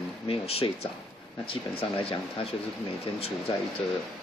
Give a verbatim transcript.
没有睡着，那基本上来讲，他就是每天处在一个